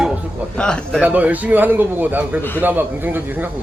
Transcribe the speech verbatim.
없을 것 같아. 난 너 열심히 하는 거 보고 난 그래도 그나마 긍정적인 생각하고